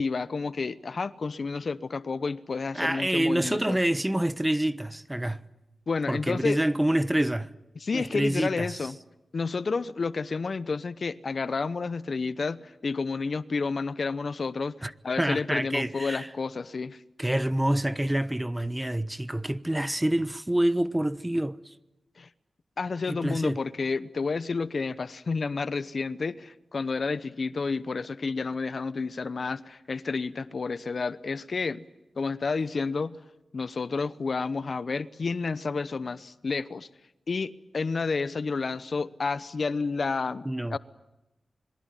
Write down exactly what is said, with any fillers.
y va como que, ajá, consumiéndose poco a poco y puedes hacer Ah, mucho eh, nosotros le movimiento. decimos estrellitas acá, Bueno, porque entonces, brillan como una estrella. sí, es que literal es eso. Estrellitas. Nosotros lo que hacemos entonces es que agarrábamos las estrellitas y como niños pirómanos que éramos nosotros, a veces le prendemos Qué, fuego a las cosas, sí. qué hermosa que es la piromanía de chico. Qué placer el fuego, por Dios. Hasta Qué cierto punto, placer. porque te voy a decir lo que me pasó en la más reciente, cuando era de chiquito, y por eso es que ya no me dejaron utilizar más estrellitas por esa edad. Es que, como te estaba diciendo, nosotros jugábamos a ver quién lanzaba eso más lejos. Y en una de esas yo lo lanzo hacia la... No.